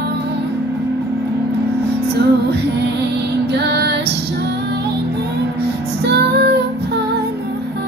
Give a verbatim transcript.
So hang a shining star.